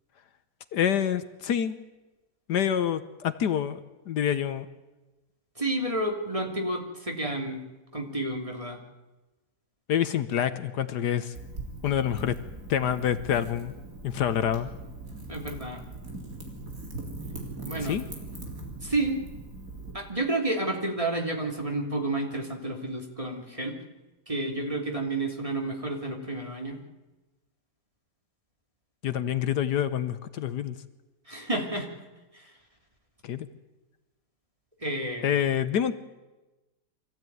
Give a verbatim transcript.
Eh, sí, medio antiguo, diría yo. Sí, pero los antiguos se quedan contigo, en verdad. Baby in Black encuentro que es uno de los mejores temas de este álbum infravalorado. Es verdad. Bueno, ¿Sí? sí. Ah, yo creo que a partir de ahora ya cuando se ponen un poco más interesantes los Beatles con Help, que yo creo que también es uno de los mejores de los primeros años. Yo también grito ayuda cuando escucho los Beatles. ¿Qué te- Eh, Eh, Demon,